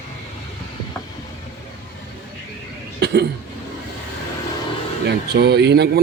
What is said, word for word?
Yan, so ihinan ko